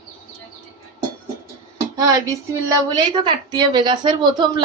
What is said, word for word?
হ্যাঁ বিসমিল্লাহ বলেই তো কাটতে হবে, গাছের প্রথম